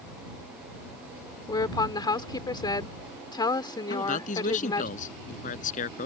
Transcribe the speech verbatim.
Whereupon the housekeeper said, "Tell us, Señor, "How about these wishing pills?" inquired the Scarecrow.